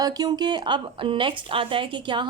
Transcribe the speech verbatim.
क्योंकि अब नेक्स्ट आता है कि क्या